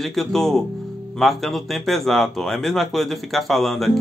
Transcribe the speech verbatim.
que eu tô marcando o tempo exato. É a mesma coisa de eu ficar falando aqui.